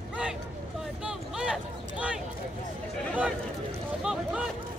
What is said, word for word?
Right by the left flank. March on the left.